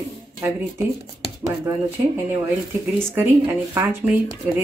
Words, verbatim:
આવી રીતે બાંધવાનું છે. એને ઓઇલથી ગ્રીસ કરી અને પાંચ મિનિટ